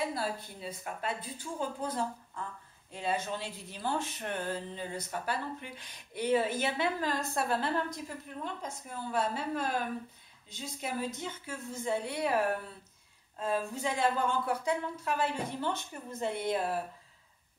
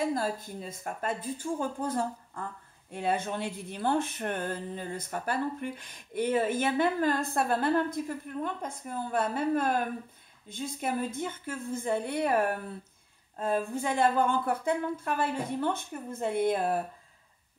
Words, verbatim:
qui ne sera pas du tout reposant, hein. Et la journée du dimanche euh, ne le sera pas non plus. Et euh, il y a même, ça va même un petit peu plus loin parce qu'on va même euh, jusqu'à me dire que vous allez, euh, euh, vous allez avoir encore tellement de travail le dimanche que vous allez, euh,